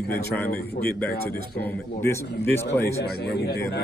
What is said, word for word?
We've been trying to get back to this moment, this this place, like where we've been.